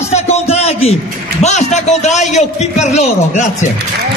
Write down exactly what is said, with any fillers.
Basta con Draghi, basta con Draghi o chi per loro, grazie.